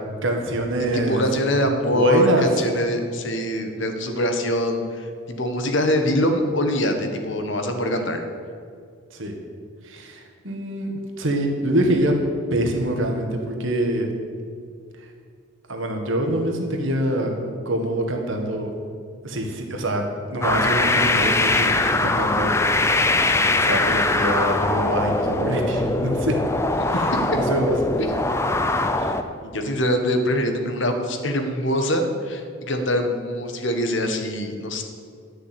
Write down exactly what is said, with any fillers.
Y tipo Canciones canciones de amor, buenas. canciones de, sí, de superación, tipo músicas de Dillom, olvídate, tipo, no vas a poder cantar. Sí. Mm, sí, yo elegiría pésimo realmente porque, ah, bueno, yo no me sentiría cómodo cantando. Sí, sí, o sea, no me menciono mucho mi voz porque yo canto mal. O sea, pegaría como, ay, no sé, Britney. Sí, no sé vos. Yo sinceramente preferiría tener una voz hermosa y cantar música que sea así, no sé,